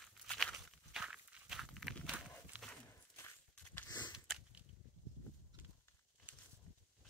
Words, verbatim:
(no speech)